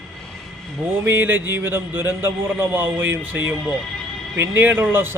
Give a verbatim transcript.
ഭൂമിയിലെ ജീവിതം ദുരന്തപൂർണമാവുകയും ചെയ്യുമ്പോൾ പിന്നീടുള്ള